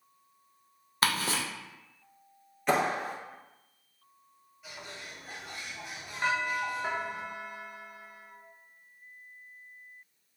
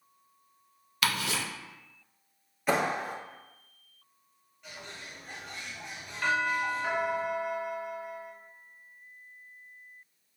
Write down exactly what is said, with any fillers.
(no speech)